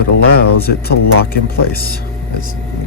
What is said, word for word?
It allows it to lock in place. As